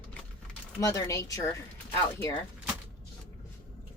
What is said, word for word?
Mother Nature out here.